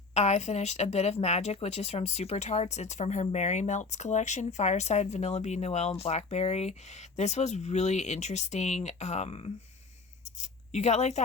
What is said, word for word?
I finished A Bit of Magic, which is from Super Tarts. It's from her Merry Melts collection, Fireside, Vanilla Bean, Noel, and Blackberry. This was really interesting. Um, you got like that